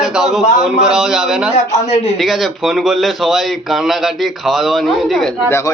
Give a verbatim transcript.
কাউকে ফোন করাও যাবে না, ঠিক আছে? ফোন করলে সবাই কান্নাকাটি, খাওয়া দাওয়া নিয়ে, ঠিক আছে? দেখো